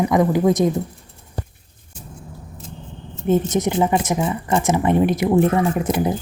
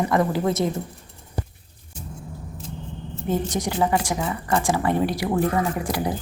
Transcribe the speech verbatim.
അതും കൂടി പോയി ചെയ്തു. വേവിച്ച് വെച്ചിട്ടുള്ള കടച്ചക്ക കാച്ചണം. അതിന് വേണ്ടിയിട്ട് ഉള്ളിയൊക്കെ നന്നാക്കി എടുത്തിട്ടുണ്ട്.